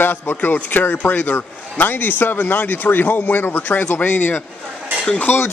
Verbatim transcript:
basketball coach Kerry Prather. ninety-seven ninety-three home win over Transylvania concludes